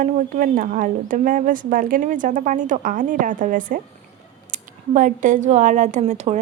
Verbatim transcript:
हुआ कि मैं नहा लूँ। तो मैं बस बालकनी में ज़्यादा पानी तो आ नहीं रहा था वैसे, बट जो आ रहा था मैं थोड़ा